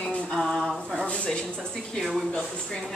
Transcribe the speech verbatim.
Uh, with my organization, Cestic Here, we built the screen